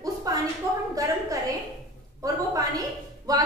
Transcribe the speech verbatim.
उस पानी को हम गर्म करें और वो पानी